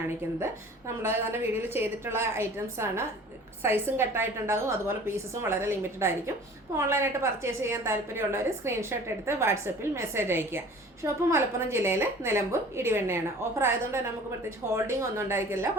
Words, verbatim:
കാണിക്കുന്നത്. നമ്മൾ നല്ല വീഡിയോയിൽ ചെയ്തിട്ടുള്ള ഐറ്റംസാണ്. സൈസും കട്ടായിട്ടുണ്ടാകും, അതുപോലെ പീസസും വളരെ ലിമിറ്റഡ് ആയിരിക്കും. അപ്പോൾ ഓൺലൈനായിട്ട് പർച്ചേസ് ചെയ്യാൻ താല്പര്യമുള്ളവർ സ്ക്രീൻഷോട്ട് എടുത്ത് വാട്സപ്പിൽ മെസ്സേജ് അയയ്ക്കുക. ഷോപ്പ് മലപ്പുറം ജില്ലയിലെ നിലമ്പൂർ ഇടിവണ്ണയാണ്. ഓഫർ ആയതുകൊണ്ട് നമുക്ക് പ്രത്യേകിച്ച് ഹോൾഡിംഗ് ഒന്നും ഉണ്ടായിരിക്കില്ല.